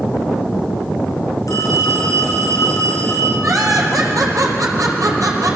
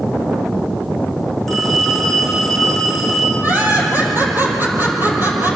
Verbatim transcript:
(no speech)